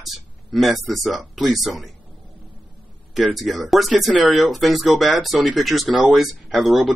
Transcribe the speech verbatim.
mess this up. Please, Sony. Get it together. Worst case scenario, if things go bad, Sony Pictures can always have the Robo